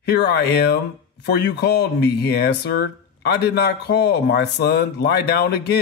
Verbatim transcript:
Here I am, for you called me, he answered. I did not call, my son. Lie down again.